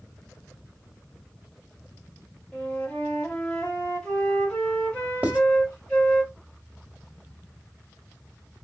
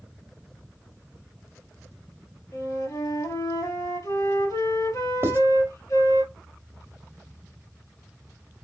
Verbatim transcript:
(no speech)